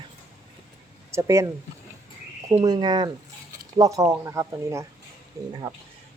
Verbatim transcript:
จะเป็นคู่มืองานลอกคลองนะครับตัวนี้นะนี่นะครับ